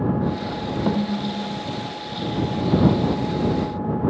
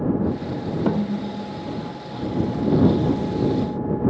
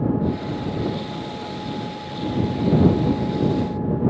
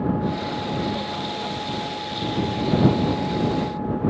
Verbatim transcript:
(no speech)